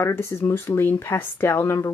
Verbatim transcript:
This is Mousseline Pastel number